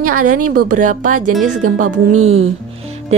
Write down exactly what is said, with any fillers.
Ada nih beberapa jenis gempa bumi.